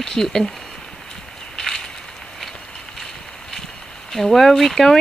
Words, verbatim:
cute. And, and where are we going?